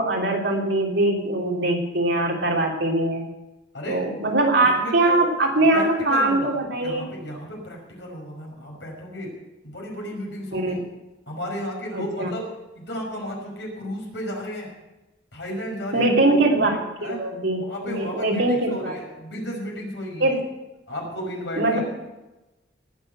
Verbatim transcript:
Other companies भी देखती हैं और करवाती भी हैं। अरे तो मतलब आपके इसमें यहाँ अपने यहाँ का प्रैक्टिकल काम होगा। तो यहाँ बताइए। पे यहाँ पे प्रैक्टिकल होगा मैम, आप बैठोगे, बड़ी बड़ी मीटिंग्स होगी। हम्म। हमारे यहाँ के लोग अच्छा। मतलब इतना कमा चुके, क्रूज पे जा रहे हैं, थाईलैंड जा रहे हैं, मीटिंग किस बात की हैं, होगी? वहां पे वहां पे मीटिंग मीटिंग्स किस हो रही है, बात बिजनेस मीटिंग्स होगी। किस, आपको भी इनवाइट किया। मतलब